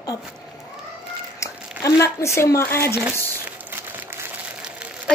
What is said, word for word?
up. I'm not gonna say my address.